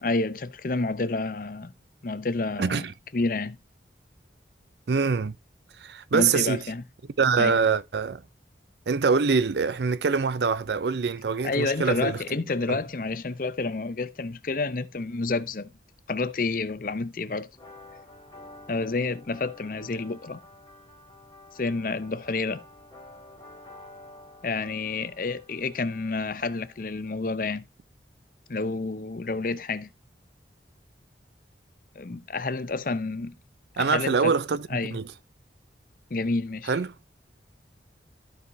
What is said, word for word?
ايوه شكل كده معضلة، معضلة كبيرة يعني. امم بس عملت يا ايه بقى سيدي، فيها؟ انت ايوه. انت قول لي ال- احنا نتكلم واحده واحده. قول لي انت واجهت ايوه انت مشكله في دلوقتي، الاختيار. انت دلوقتي معلش، انت دلوقتي لما واجهت المشكلة ان انت مذبذب، قررت ايه ولا عملت ايه برضه؟ أو زي اتنفدت من هذه البؤرة، زي الدحريرة يعني. ايه إيه كان حلك للموضوع ده يعني؟ لو لو لقيت حاجة، هل انت اصلا، انا هل في انت، الاول اخترت ايوه الميكانيكي. جميل ماشي. حلو.